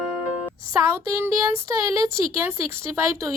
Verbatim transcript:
south Indian স্টাইলে chicken sixty five তৈরি